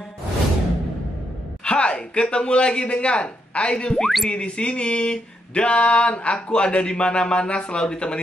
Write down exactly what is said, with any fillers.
Hai, ketemu lagi dengan Aidil Fikri di sini, dan aku ada di mana-mana selalu ditemani